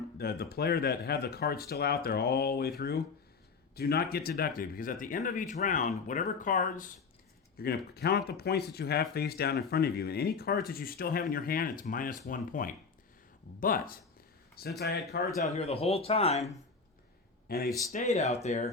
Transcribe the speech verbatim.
the, the player that had the card still out there all the way through, do not get deducted, because at the end of each round, whatever cards, you're going to count up the points that you have face down in front of you, and any cards that you still have in your hand, it's minus one point. But since I had cards out here the whole time, and they stayed out there,